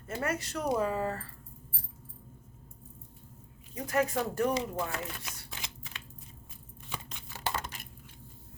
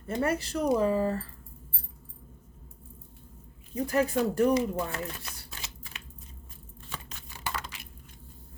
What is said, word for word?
And make sure you take some dude wipes